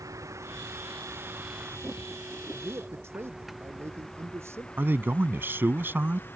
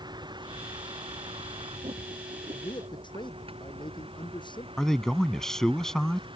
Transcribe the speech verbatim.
We have betrayed them by making under simple. Are they going to suicide?